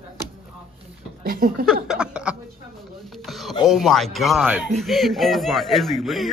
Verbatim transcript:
Oh my God. Oh my, Izzy, look at your